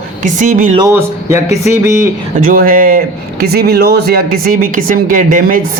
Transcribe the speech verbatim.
किसी भी लॉस या किसी भी जो है किसी भी लॉस या किसी भी किस्म के डैमेज